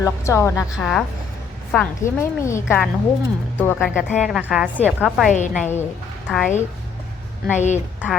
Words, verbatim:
ล็อกจอนะคะฝั่งที่ไม่มีการหุ้มตัวกันกระแทกนะคะเสียบเข้าไปในท้ายในท้าย